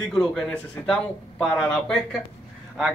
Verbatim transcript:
artículo que necesitamos para la pesca.